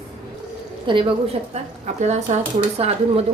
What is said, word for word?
तर हे बघू शकता आपल्याला असा थोडंसं अधूनमधून